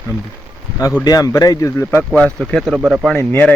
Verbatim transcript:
આખું ડેમ ભરાઈ ગયું એટલે પાકવા તો ખેતરો બરા પાણી નેરાય